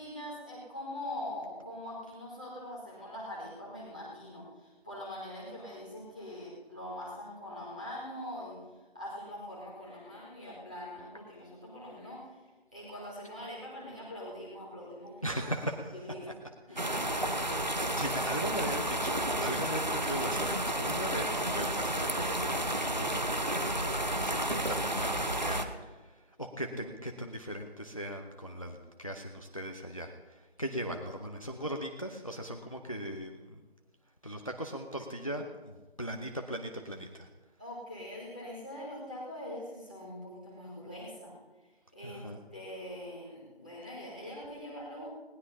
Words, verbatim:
Digas, es como, como aquí nosotros hacemos las arepas, me imagino, por la manera que me dicen que lo amasan con la mano, y hacen la forma con la mano y aplanan, porque nosotros por lo menos eh, cuando hacemos arepas también aplaudimos, aplaudimos. O qué, te, qué tan diferentes sean con las que hacen ustedes allá. ¿Qué llevan normalmente? ¿Son gorditas? O sea, son como que... Pues los tacos son tortilla planita, planita, planita. Ok, a diferencia de los tacos, ellos son un poquito más gruesas. Este, bueno, ella lo que lleva